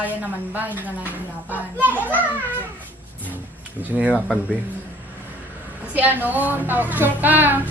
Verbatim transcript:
Kaya naman ba? Hindi ka nahihirapan. Hmm. Hindi sinihirapan, be. Kasi ano, tawag sure ka.